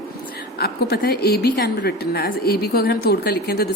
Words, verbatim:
आपको पता है A B can be written as, A B को अगर हम तोड़कर लिखें तो